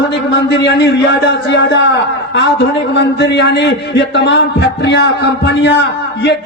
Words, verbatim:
आधुनिक मंदिर यानी रियाडा जियाडा, आधुनिक मंदिर यानी ये तमाम फैक्ट्रियां, कंपनियां, ये